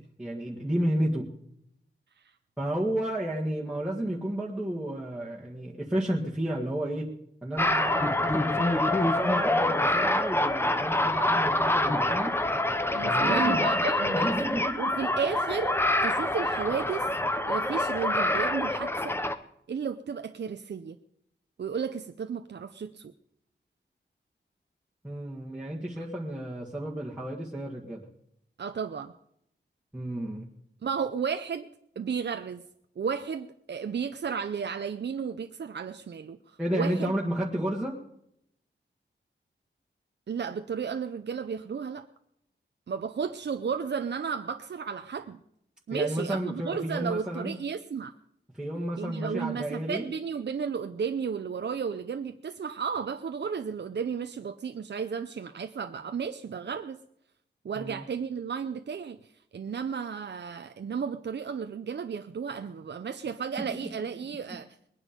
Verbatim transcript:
يعني دي مهنته. فهو يعني ما هو لازم يكون برضو آه، يعني efficient فيها، اللي هو ايه ان انا يفهم يفهم يفهم حاجه بسرعه ويفهم كل حاجه بشكل مهتم. بس لازم بقى ده لازم وفي الاخر تشوف الحوادث. مفيش راجل بيعمل حادثه الا وبتبقى كارثيه، ويقولك الستات ما بتعرفش تسوق. امم يعني انت شايفه ان سبب الحوادث هي الرجاله؟ اه طبعا. امم ما هو واحد بيغرز، واحد بيكسر على على يمينه وبيكسر على شماله، ايه ده؟ يعني انت واحد عمرك ما خدت غرزه؟ لا بالطريقه اللي الرجاله بياخدوها لا. ما باخدش غرزه ان انا بكسر على حد. يعني ماشي مثلا اخد في في غرزه يوم لو الطريق مثلا يسمح، في يوم مثلا يعني لو ماشي على المسافات الدائري. بيني وبين اللي قدامي واللي ورايا واللي جنبي بتسمح اه باخد غرز. اللي قدامي ماشي بطيء مش عايزه امشي معاه فبقى ماشي بغرز وارجع امم تاني لللاين بتاعي. انما انما بالطريقه اللي الرجاله بياخدوها انا ببقى ماشيه فجاه الاقيه الاقي آه،